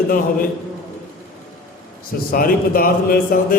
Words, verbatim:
ਜਿੱਦਾਂ ਹੋਵੇ। ਸੋ ਸਾਰੀ ਪਦਾਰਥ ਮਿਲ ਸਕਦੇ